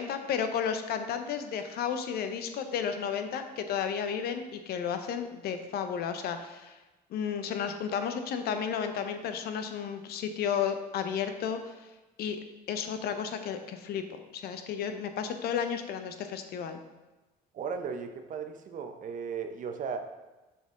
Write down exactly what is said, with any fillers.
pero con los cantantes de house y de disco de los noventa que todavía viven y que lo hacen de fábula. O sea, mmm, se nos juntamos ochenta mil, noventa mil personas en un sitio abierto y es otra cosa que, que flipo. O sea, es que yo me paso todo el año esperando este festival. Órale, oye, qué padrísimo. Eh, y o sea,